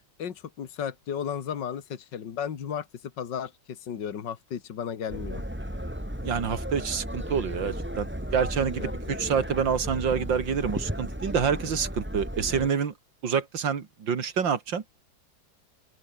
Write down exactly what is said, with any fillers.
En çok müsaitliği olan zamanı seçelim. Ben cumartesi, pazar kesin diyorum. Hafta içi bana gelmiyor. Yani hafta içi sıkıntı oluyor ya cidden. Gerçi hani gidip iki üç saate ben Alsancak'a gider gelirim. O sıkıntı değil de herkese sıkıntı. E senin evin uzakta, sen dönüşte ne yapacaksın?